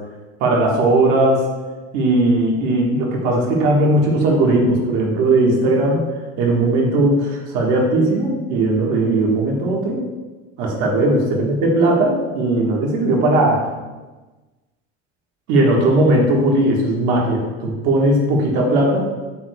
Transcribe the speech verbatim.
para las obras y, y lo que pasa es que cambian mucho los algoritmos, por ejemplo, de Instagram, en un momento pf, sale altísimo y de, y de un momento a otro, hasta luego, usted le mete plata y no le sirvió para nada. Y en otro momento, Juli, eso es magia, tú pones poquita plata